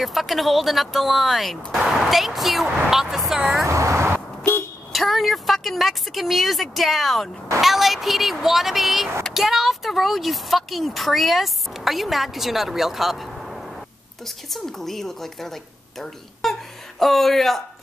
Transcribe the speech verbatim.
You're fucking holding up the line. Thank you, officer. Turn your fucking Mexican music down. L A P D wannabe. Get off the road, you fucking Prius. Are you mad because you're not a real cop? Those kids on Glee look like they're like thirty. Oh yeah.